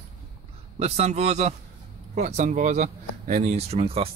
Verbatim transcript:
Left sun visor, right sun visor, and the instrument cluster.